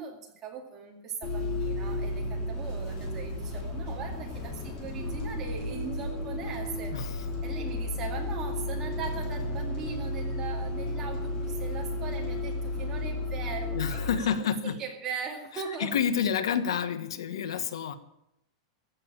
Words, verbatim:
Giocavo con questa bambina e le cantavo la canzone e dicevo: "No, guarda che la sigla originale è in giapponese." E lei mi diceva: "No, sono andata dal bambino nel nell'autobus della scuola e mi ha detto che non è vero." E io ho detto: "Sì che è vero." E quindi tu gliela cantavi e dicevi: "Io la so."